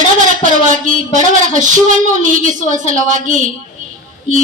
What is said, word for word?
ಬಡವರ ಪರವಾಗಿ ಬಡವರ ಹಸಿವನ್ನು ನೀಗಿಸುವ ಸಲುವಾಗಿ